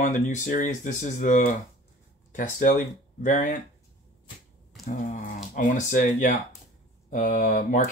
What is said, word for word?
On the new series, this is the Castelli variant. Uh, I want to say, yeah, uh, Mark